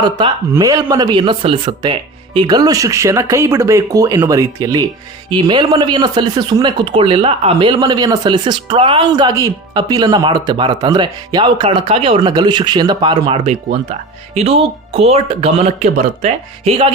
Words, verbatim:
ಭಾರತ ಮೇಲ್ಮನವಿಯನ್ನು ಸಲ್ಲಿಸುತ್ತೆ. ಈ ಗಲ್ಲು ಶಿಕ್ಷೆಯನ್ನು ಕೈ ಬಿಡಬೇಕು ಎನ್ನುವ ರೀತಿಯಲ್ಲಿ ಈ ಮೇಲ್ಮನವಿಯನ್ನು ಸಲ್ಲಿಸಿ ಸುಮ್ಮನೆ ಕೂತ್ಕೊಳ್ಳಲಿಲ್ಲ. ಆ ಮೇಲ್ಮನವಿಯನ್ನು ಸಲ್ಲಿಸಿ ಸ್ಟ್ರಾಂಗ್ ಆಗಿ ಅಪೀಲನ್ನು ಮಾಡುತ್ತೆ ಭಾರತ. ಅಂದರೆ ಯಾವ ಕಾರಣಕ್ಕಾಗಿ ಅವ್ರನ್ನ ಗಲ್ಲು ಶಿಕ್ಷೆಯಿಂದ ಪಾರು ಮಾಡಬೇಕು ಅಂತ ಇದು ಕೋರ್ಟ್ ಗಮನಕ್ಕೆ ಬರುತ್ತೆ. ಹೀಗಾಗಿ